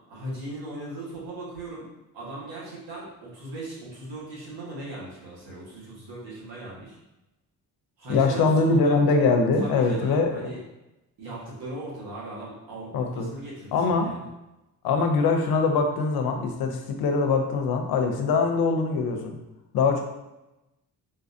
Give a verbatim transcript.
Hacı'nın oynadığı topa bakıyorum. Adam gerçekten otuz beş otuz dört yaşında mı ne gelmiş Galatasaray'a? otuz üç otuz dört yaşında gelmiş. Yaşlandığı bir dönemde geldi. Tabii evet ve hani yaptıkları ortada abi, adam Avrupa Kupası'nı getirmiş. Ama yani. Ama Güray, şuna da baktığın zaman, istatistiklere de baktığın zaman Alex'i daha önde olduğunu görüyorsun. Daha çok